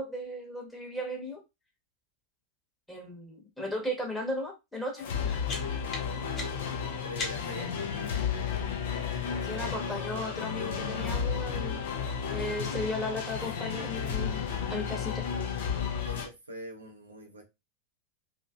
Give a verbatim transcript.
de donde vivía mi amigo. Eh, me tengo que ir caminando nomás, de noche. Y me acompañó otro amigo que teníamos y eh, se dio la lata de acompañarme a mi casita. Ese fue un muy buen